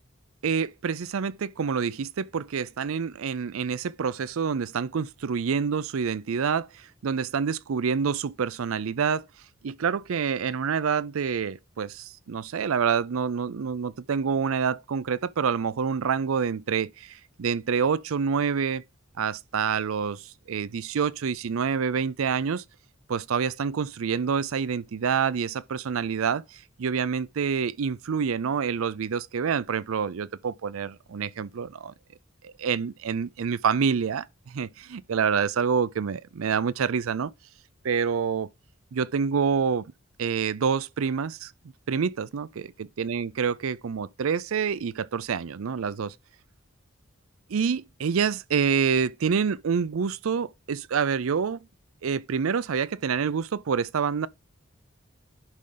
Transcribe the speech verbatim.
Eh, precisamente como lo dijiste, porque están en en en ese proceso donde están construyendo su identidad, donde están descubriendo su personalidad. Y claro que en una edad de, pues, no sé, la verdad no no no no te tengo una edad concreta, pero a lo mejor un rango de entre de entre ocho, nueve hasta los, eh, dieciocho, diecinueve, veinte años, pues todavía están construyendo esa identidad y esa personalidad, y obviamente influye, ¿no?, en los videos que vean. Por ejemplo, yo te puedo poner un ejemplo, ¿no? E en en en mi familia, que la verdad es algo que me me da mucha risa, ¿no? Pero yo tengo, eh, dos primas, primitas, ¿no? Que que tienen creo que como trece y catorce años, ¿no? Las dos. Y ellas, eh, tienen un gusto, es a ver, yo, eh, primero sabía que tenían el gusto por esta banda